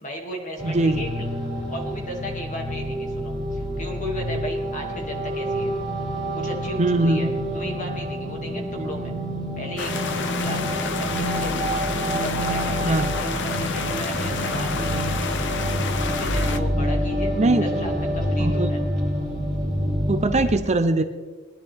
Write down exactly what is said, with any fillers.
भाई वो इन्वेस्टमेंट जी। लेके, और वो भी दस लाख एक बार में ही देंगे। सुनो कि उनको भी पता है भाई आजकल जनता कैसी है, कुछ अच्छी हो चुकी है हम्म तो एक बार में ही देंगे, वो देंगे टुकड़ों में। पहले एक हाँ। वो बड़ा कीजिए, नहीं दस लाख तक का फ्री वो लोन है। वो पता है किस तरह से देते